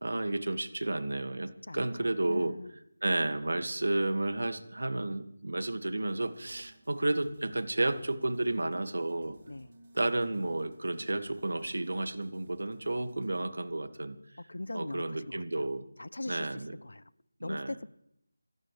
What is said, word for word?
아 이게 좀 쉽지가 않네요. 진짜. 약간 그래도 음. 예 말씀을 하시 하면 말씀을 드리면서 어 그래도 약간 제약 조건들이 많아서 네. 다른 뭐 그런 제약 조건 없이 이동하시는 분보다는 쪼끔 명확한 것 같은 어 굉장히 어 그런 명확하신 것 같아요. 느낌도 잘 찾으실 수 네 있을 느 거예요. 너무 네. 스트레스